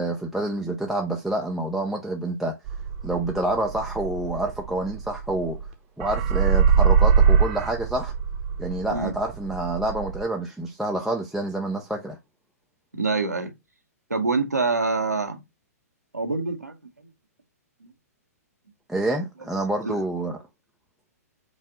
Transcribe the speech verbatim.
في البادل مش بتتعب، بس لا الموضوع متعب. انت لو بتلعبها صح وعارف القوانين صح و... وعارف آه، تحركاتك وكل حاجة صح، يعني لا مم. هتعرف انها لعبة متعبة، مش مش سهلة خالص يعني زي ما الناس فاكرة. ايوه ايوه. طب وانت، او برضه انت عارف الحلو. ايه انا برضو